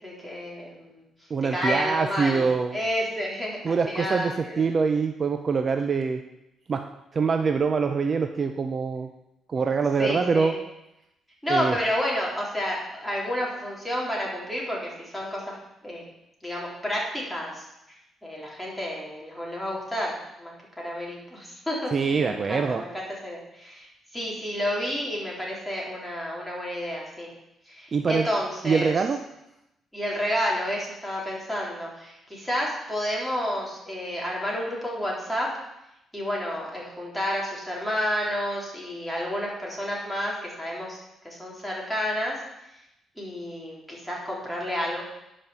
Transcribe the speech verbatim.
de que, mm, Un te cae algo mal. antiácido, Ese, puras cosas de ese antiácido. estilo ahí podemos colocarle más son más de broma los rellenos que como como regalos de Sí, verdad, sí. pero, No, eh pero bueno, o sea, alguna función van a cumplir porque si son cosas, eh, digamos, prácticas, eh, la gente les, va les va a gustar, más que caramelitos. Sí, de Me encanta, me acuerdo. encanta esa idea. Sí, sí, lo vi y me parece una, una buena idea, sí. ¿Y para el y el regalo? Entonces, y el regalo, eso estaba pensando. Quizás podemos eh, armar un grupo en WhatsApp y bueno, eh, juntar a sus hermanos y algunas personas más que sabemos que son cercanas y quizás comprarle algo.